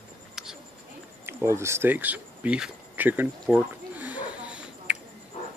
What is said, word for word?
all the steaks, beef, chicken, pork,